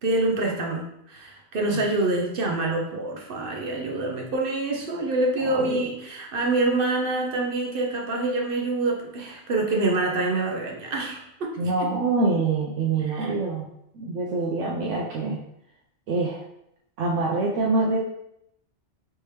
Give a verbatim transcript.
pídele un préstamo, que nos ayude, llámalo, porfa, y ayúdame con eso. Yo le pido a Ay, mi, a mi hermana también que capaz ella me ayuda, porque, pero que mi hermana también me va a regañar. no, y, y mi novio, yo te diría, amiga, que es amarrete, amarrete